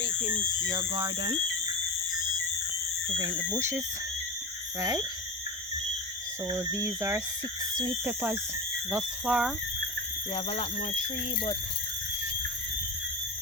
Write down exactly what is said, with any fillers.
in your garden, prevent the bushes, right? So these are six sweet peppers thus far. We have a lot more tree, but